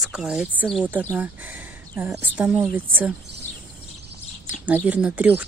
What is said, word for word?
спускается. Вот она становится, наверное, трех